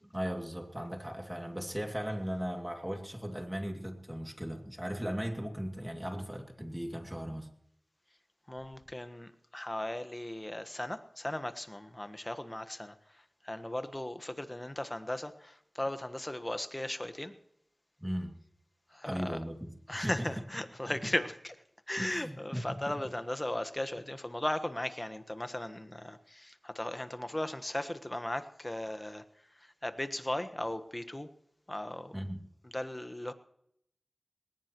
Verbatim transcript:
ايوه بالظبط، عندك حق فعلا. بس هي فعلا ان انا ما حاولتش اخد الماني، ودي كانت مشكله. مش عارف الالماني انت ممكن ت- يعني اخده في قد ايه، كام شهر مثلا؟ ممكن حوالي سنة سنة ماكسيموم، مش هياخد معاك سنة. لأن برضو فكرة إن أنت في هندسة، طلبة هندسة بيبقوا أذكياء شويتين. امم. حبيبي آه، والله. الله يكرمك. فطلبة هندسة بيبقوا أذكياء شويتين، فالموضوع هياكل معاك. يعني أنت مثلا آه، هت... أنت المفروض عشان تسافر تبقى معاك بيتس فاي أو بي تو، أو أمم. ده اللي